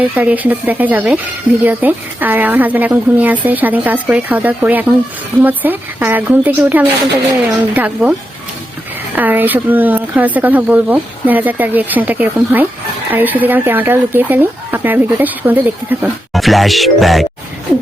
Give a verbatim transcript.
তার রিয়াকশনটা তো দেখাই যাবে ভিডিওতে। আর আমার হাজব্যান্ড এখন ঘুমিয়ে আছে, সারাদিন কাজ করে খাওয়া দাওয়া করে এখন ঘুমাচ্ছে। আর ঘুম থেকে উঠে আমি এখন তাকে ডাকবো আর এইসব খরচের কথা বলবো, দেখা যাক তার রিয়াকশনটা কিরকম হয়। আর এই সুযোগে আমি ক্যামেরাটা লুকিয়ে ফেলি, আপনার ভিডিওটা শেষ পর্যন্ত দেখতে থাকুন। ফ্ল্যাশব্যাক।